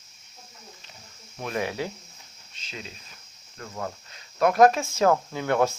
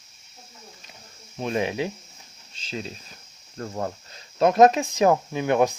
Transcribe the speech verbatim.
Moulay Şerif. Le voilà. Donc la question numéro